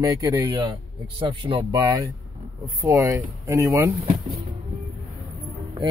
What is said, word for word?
Make it a uh, exceptional buy for anyone.